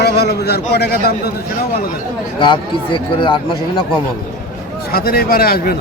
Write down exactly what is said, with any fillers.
ভালো বাজার কয় টাকা দাম তো সেটাও ভালো কাপ কি চেক করে আট মাস হবে না কম হবে সাতের এবারে আসবে না